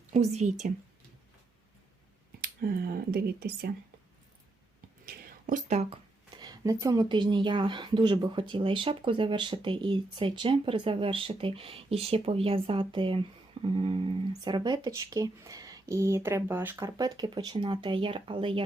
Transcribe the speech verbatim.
у звіті. Дивіться. Ось так. На цьому тижні я дуже би хотіла і шапку завершити, і цей джемпер завершити, і ще пов'язати серветочки, і треба шкарпетки починати, але я